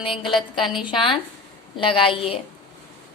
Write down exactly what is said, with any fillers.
गलत का निशान लगाइए।